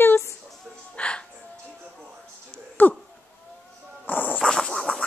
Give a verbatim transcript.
Boo.